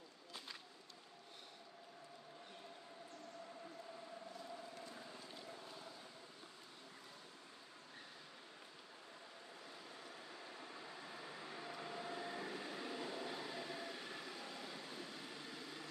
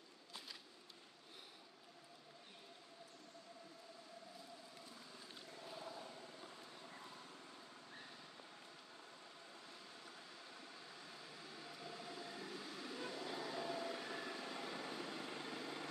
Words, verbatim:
(no speech)